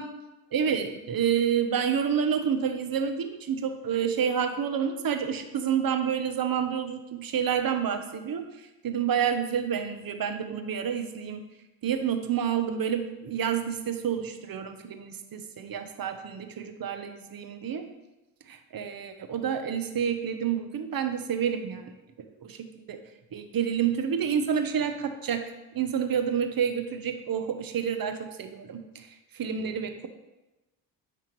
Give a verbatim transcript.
Evet, eee, ben yorumlarını okudum. Tabii izlemediğim için çok, eee, şeye hâkim olamadım. Sadece ışık hızından, böyle, zamanda yolculuk gibi şeylerden bahsediyor. Dedim bayağı güzele benziyor. Ben de bunu bir ara izleyeyim diye notumu aldım. Böyle yaz listesi oluşturuyorum, film listesi. Yaz tatilinde çocuklarla izleyeyim diye. Eee, o da listeye ekledim bugün. Ben de severim yani o şekilde, eee, gerilim türü. Bir de insana bir şeyler katacak, insanı bir adım öteye götürecek o ho şeyleri daha çok seviyorum. Filmleri ve ko